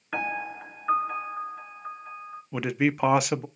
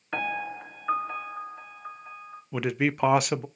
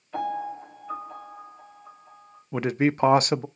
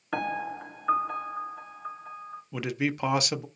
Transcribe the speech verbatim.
Would it be possible